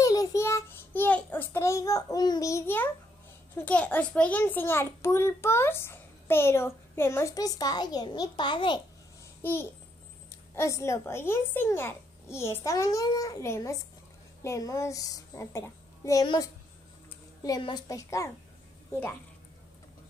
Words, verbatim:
Lucía y hoy os traigo un vídeo que os voy a enseñar pulpos, pero lo hemos pescado yo y mi padre y os lo voy a enseñar. Y esta mañana lo hemos, lo hemos, espera, lo hemos, lo hemos pescado. Mirad,